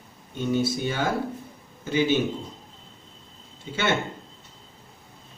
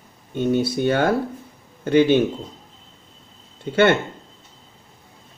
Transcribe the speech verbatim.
Initial reading को। ठीक है,